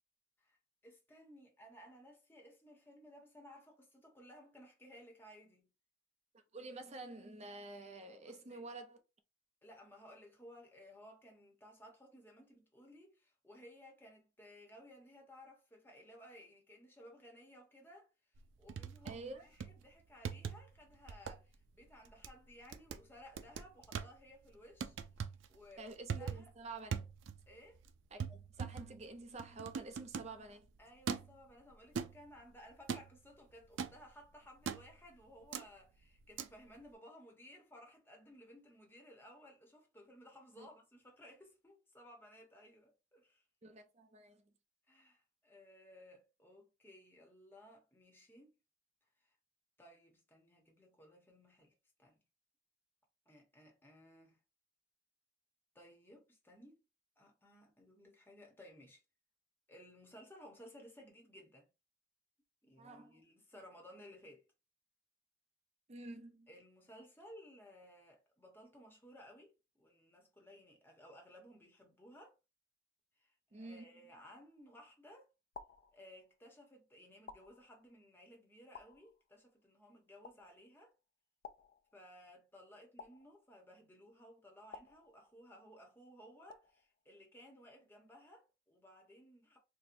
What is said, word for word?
استني، انا انا ناسيه اسم الفيلم ده، بس انا عارفه قصته كلها، ممكن احكيها لك عادي. طب قولي مثلا آه، اسم ولد. لا، ما هقول لك، هو هو كان بتاع سعاد حسني زي ما انت بتقولي، وهي كانت غاويه ان هي تعرف فقيله، يعني كأن شباب غنيه وكده. ومنهم ايوه. واحد ضحك عليها، خدها بيت عند حد يعني، وسرق ذهب وحطها هي في الوش كان اسمه واختها. السبع بنات. ايه؟ ايوه صح، انت انت صح، هو كان اسمه السبع بنات. ايوه السبع بنات، بقول لك كان عندها، انا فاكره قصته، كانت اختها حتى حبت واحد، وهو كانت فاهمه ان باباها مدير، فراحت تقدم لبنت المدير الاول. شفته الفيلم ده، حافظاه بس مش فاكره اسمه. سبع بنات، ايوه. ايوه كانت سبع بنات. آه، اوكي يلا ماشي. طيب استني هجيب لك والله فيلم حلو، استني. آه آه آه. طيب استني. آه آه اجيب لك حاجه، طيب ماشي. المسلسل هو مسلسل لسه جديد جدا، اه. يعني لسه رمضان اللي فات. امم. المسلسل آه، بطلته مشهورة قوي، والناس كلها يعني أغ- أو أغلبهم بيحبوها. امم. آه، عن واحدة آه، اكتشفت، يعني هي متجوزة حد من عيلة كبيرة قوي، اكتشفت ان هو متجوز عليها، فاتطلقت منه، فبهدلوها وطلعوا عينها، واخوها هو اخوه هو اللي كان واقف جنبها، وبعدين